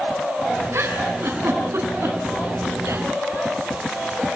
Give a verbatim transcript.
(no speech)